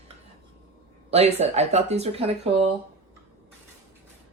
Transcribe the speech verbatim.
Like I said, I thought these were kind of cool.